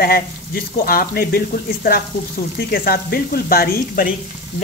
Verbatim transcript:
है, जिसको आपने बिल्कुल इस तरह खूबसूरती के साथ बिल्कुल बारीक बारीक